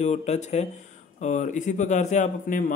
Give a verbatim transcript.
जो टच है। और इसी प्रकार से आप अपने